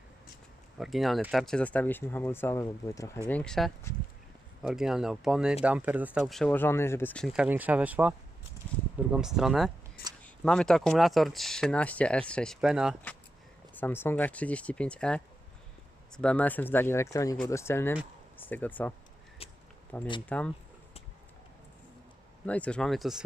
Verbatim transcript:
Oryginalne tarcze zostawiliśmy hamulcowe, bo były trochę większe. Oryginalne opony. Damper został przełożony, żeby skrzynka większa weszła w drugą stronę. Mamy tu akumulator trzynaście S sześć P na Samsungach trzydzieści pięć E z B M S-em, z Dali Electronic wodoszczelnym, z tego co pamiętam. No i cóż, mamy tu